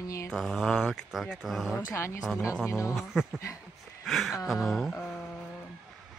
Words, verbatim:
Tak, tak, jako tak. Ano, ano. A, ano. Uh,